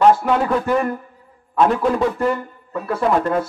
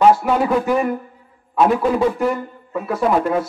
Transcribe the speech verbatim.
भाषणाने होतील आणि कोण बोलतील पण कसं माहिती का